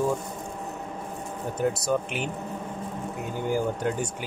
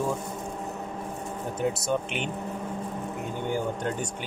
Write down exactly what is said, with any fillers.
The threads are clean. Okay, anyway, our thread is clean.